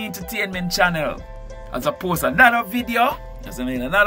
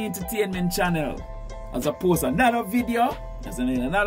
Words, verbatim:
Entertainment channel as I post another video. As I mean, another